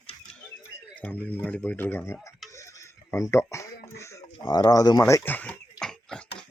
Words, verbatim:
Family முன்னாடி போயிட்டுருக்காங்க. வந்துட்டோம் ஆறாவது மலை.